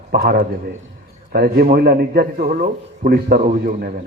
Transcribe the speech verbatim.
পাহারা দেবে। তাহলে যে মহিলা নির্যাতিত হলো পুলিশ তার অভিযোগ নেবে না।